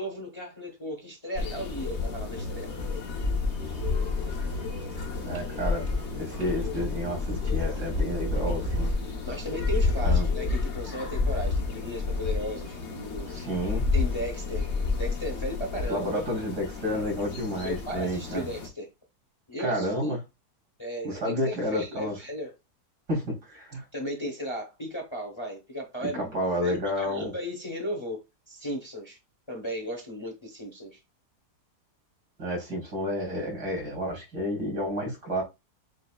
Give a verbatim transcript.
novo no Cartoon Network, estreia até o dia da parada estreia. É, cara, esse, esse desenho eu assisti, é, é bem legal, assim. Mas também tem os clássicos, ah. né, que tipo, são atemporais, tem Meninas Poderosas, sim. Tem Dexter. Dexter é velho pra caramba. O laboratório de Dexter é legal demais. Meu pai também, assistiu né? Dexter. Caramba! É, não sabia que era tão... Também tem, sei lá, Pica-Pau, vai. Pica-Pau Pica é, é legal. Caramba, e se renovou. Simpsons, também, gosto muito de Simpsons. É, Simpsons é, é, é eu acho que é, é o mais claro.